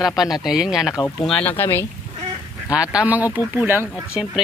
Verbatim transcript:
harapan natin. Yun nga, nakaupo nga lang kami. Ah, tamang upo po lang. At syempre